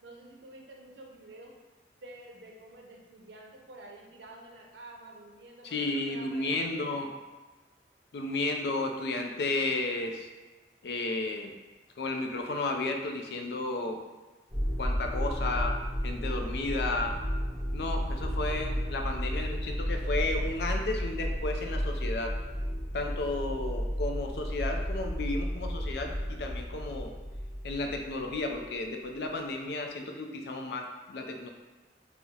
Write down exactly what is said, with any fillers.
No sé si tuviste muchos videos de, de cómo de estudiantes por ahí tirados en la cama, durmiendo. Sí, durmiendo, durmiendo, estudiantes eh, con el micrófono abierto diciendo cuánta cosa, gente dormida. No, eso fue la pandemia. Siento que fue un antes y un después en la sociedad, tanto como sociedad, como vivimos como sociedad y también como en la tecnología, porque después de la pandemia siento que utilizamos más la tecnología